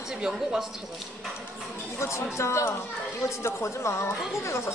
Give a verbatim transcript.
집 연고 가서 찾았어. 이거 진짜, 진짜 이거 진짜 거짓말 안 하고 한국에 가서